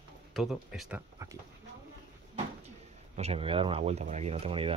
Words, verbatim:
Todo está aquí. No sé, me voy a dar una vuelta por aquí, no tengo ni idea.